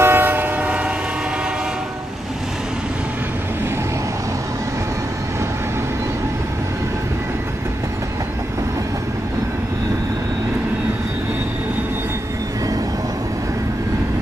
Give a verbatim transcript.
(no speech)